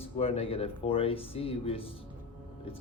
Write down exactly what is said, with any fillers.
square negative four A C, which